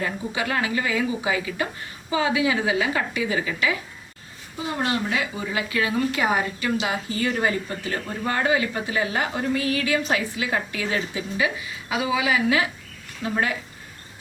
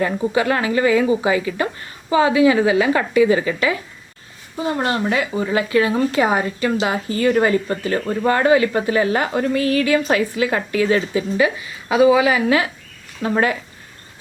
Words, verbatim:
കുക്കറിലാണെങ്കിൽ വേഗം കുക്കായി കിട്ടും. അപ്പോൾ ആദ്യം ഞാനിതെല്ലാം കട്ട് ചെയ്തെടുക്കട്ടെ. അപ്പോൾ നമ്മൾ നമ്മുടെ ഉരുളക്കിഴങ്ങും ക്യാരറ്റും ദാ ഈ ഒരു വലിപ്പത്തിൽ, ഒരുപാട് വലിപ്പത്തിലല്ല, ഒരു മീഡിയം സൈസിൽ കട്ട് ചെയ്തെടുത്തിട്ടുണ്ട്. അതുപോലെ തന്നെ നമ്മുടെ